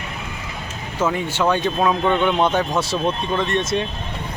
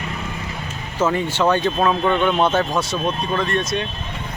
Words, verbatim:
Tony সবাইকে প্রণাম করে করে মাথায় ভস্ম ভর্তি করে দিয়েছে।